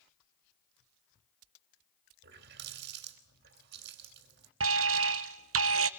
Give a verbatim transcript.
(no speech)